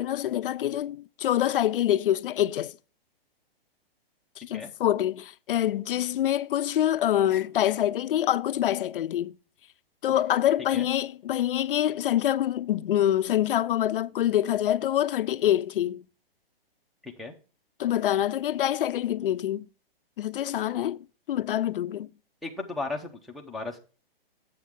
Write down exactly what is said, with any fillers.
मैंने उसने देखा कि जो चौदह साइकिल देखी उसने एक जैसी, ठीक ठीक है, है। फोर्टीन, जिसमें कुछ टाई साइकिल थी और कुछ बाईसाइकिल थी। तो अगर ठीक है। पहिए पहिए की संख्या को- अ, संख्या को मतलब कुल देखा जाए तो वो थर्टी एट थी। ठीक है। तो बताना था कि डाई साइकिल कितनी थी। ऐसे तो आसान है, तुम बता भी दोगे। एक बार दोबारा से पूछो, एक बार दोबारा से।